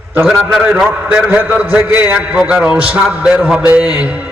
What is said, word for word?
তখন আপনার ওই রক্তের ভেতর থেকে এক প্রকার ঔষধ বের হবে।